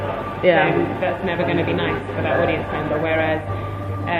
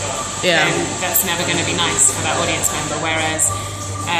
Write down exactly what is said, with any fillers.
Yeah. Then that's never going to be nice for that audience member. Whereas